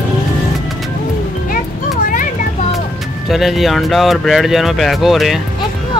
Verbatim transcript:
चलें जी, अंडा और ब्रेड जो है पैक हो रहे हैं।